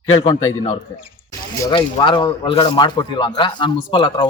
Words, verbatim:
ಕೇಳ್ಕೊಳ್ತಾ ಇದ್ದೀನಿ ಅವ್ರಿಗೆ. ಇವಾಗ ಈ ವಾರ ಒಳಗಡೆ ಮಾಡ್ಕೊಟ್ಟಿಲ್ಲ ಅಂದ್ರೆ ನಾನು ಮುನ್ಸಿಪಲ್ ಹತ್ರ